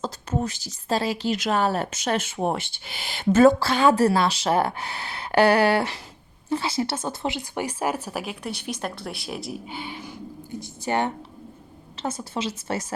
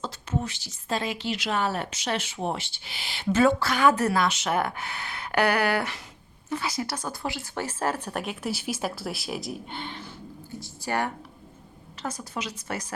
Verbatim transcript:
odpuścić stare jakieś żale, przeszłość, blokady nasze. E, no właśnie, czas otworzyć swoje serce, tak jak ten świstak tutaj siedzi. Widzicie? Czas otworzyć swoje serce.